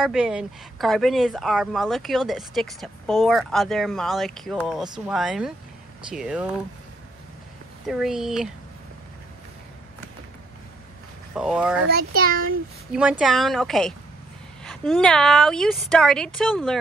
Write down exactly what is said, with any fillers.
carbon. Carbon is our molecule that sticks to four other molecules. One, two, three, four. I went down. You went down? Okay. Now you started to learn.